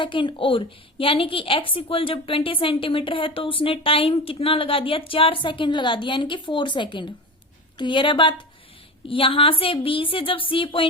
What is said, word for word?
Second और, यानी कि x इक्वल जब ट्वेंटी सेंटीमीटर है तो उसने टाइम कितना लगा दिया, चार सेकेंड लगा दिया, यानी कि फोर सेकेंड। क्लियर है बात। यहां से b से जब c पॉइंट